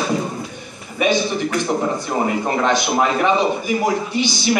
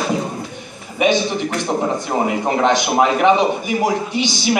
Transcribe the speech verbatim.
L'esito di questa operazione, il congresso, malgrado le moltissime